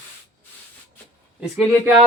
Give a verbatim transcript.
इसके लिए क्या